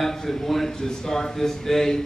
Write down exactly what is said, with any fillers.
I wanted to start this day